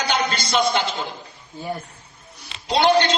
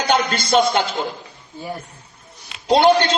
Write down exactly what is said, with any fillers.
তার বিশ্বাস কাজ করে। কোনো কিছু